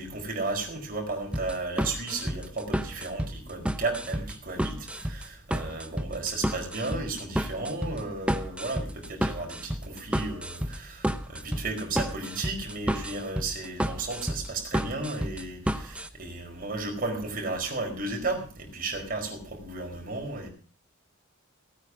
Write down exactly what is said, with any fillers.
des confédérations, tu vois, par exemple, t'as la Suisse, il y a trois peuples différents qui cohabitent, quatre même qui cohabitent. Euh, bon, bah, ça se passe bien, ils sont différents. Euh, voilà, peut-être y avoir des petits conflits euh, vite fait comme ça politiques, mais je veux dire, c'est dans le sens ça se passe très bien. Et, et moi, je crois une confédération avec deux États, et puis chacun a son propre gouvernement. Et...